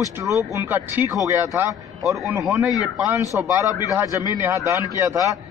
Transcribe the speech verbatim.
कुष्ठ रोग उनका ठीक हो गया था और उन्होंने ये पाँच सौ बारह बीघा जमीन यहाँ दान किया था।